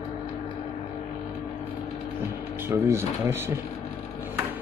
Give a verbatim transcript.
So these are tasty.